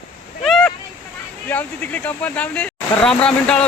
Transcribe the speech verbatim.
आमची तिकडे कंपनी थांबली. तर राम राम इंटाळ